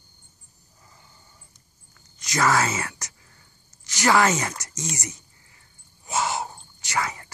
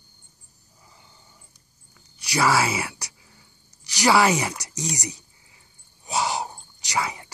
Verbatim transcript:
Giant. Giant. Easy. Whoa. Giant.